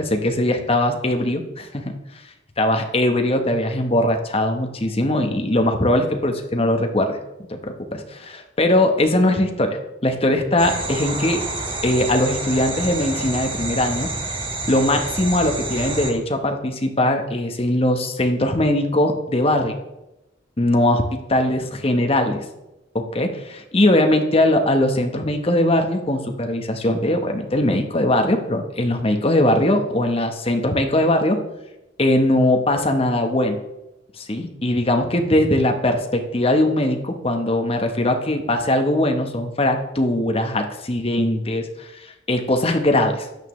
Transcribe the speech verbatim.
Sé que ese día estabas ebrio, estabas ebrio, te habías emborrachado muchísimo y lo más probable es que por eso es que no lo recuerdes, no te preocupes. Pero esa no es la historia. La historia está es en que eh, a los estudiantes de medicina de primer año, lo máximo a lo que tienen derecho a participar es en los centros médicos de barrio, no a hospitales generales, ¿ok? Y obviamente a, lo, a los centros médicos de barrio con supervisación de, obviamente, el médico de barrio, pero en los médicos de barrio o en los centros médicos de barrio eh, no pasa nada bueno, ¿sí? Y digamos que desde la perspectiva de un médico, cuando me refiero a que pase algo bueno, son fracturas, accidentes, eh, cosas graves.